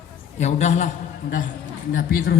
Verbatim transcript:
Ya udahlah, udah nyapi terus.